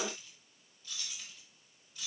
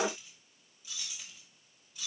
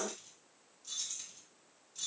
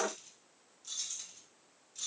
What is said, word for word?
(no speech)